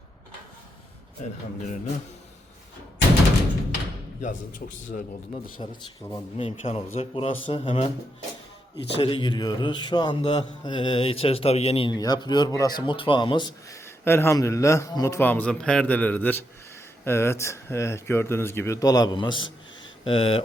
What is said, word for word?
Elhamdülillah. Yazın çok sıcak olduğunda dışarı çıkma imkan olacak. Burası hemen içeri giriyoruz. Şu anda e, içerisi tabii yeni yeni yapılıyor. Burası mutfağımız. Elhamdülillah mutfağımızın perdeleridir. Evet e, gördüğünüz gibi dolabımız. E,